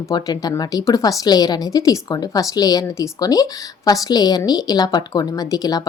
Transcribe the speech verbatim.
Important అనమాట. ఇప్పుడు first layer అనేది తీసుకోండి. ఫస్ట్ లేయర్ని తీసుకొని ఫస్ట్ లేయర్ని ఇలా పట్టుకోండి, మధ్యకి ఇలా